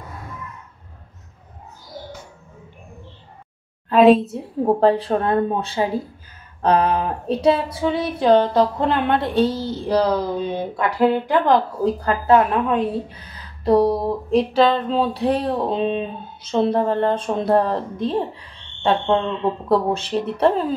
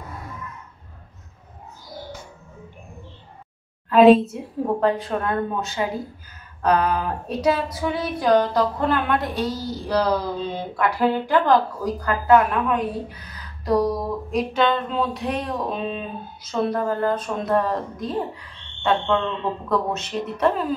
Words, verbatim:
আর এই যে গোপাল সোনার মশারি, এটা অ্যাকচুয়ালি তখন আমার এই কাঠেরটা বা ওই খাটটা আনা হয়নি, তো এটার মধ্যেই সন্ধ্যাবেলা সন্ধ্যা দিয়ে তারপর গপুকে বসিয়ে দিতাম।